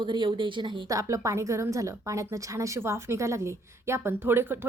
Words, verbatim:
वगैरे येऊ द्यायचे नाही. तर आपलं पाणी गरम झालं, पाण्यातनं छान अशी वाफ निघायला लागली. या आपण थोडे